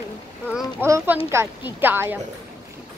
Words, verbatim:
嗯，我想分界結界啊！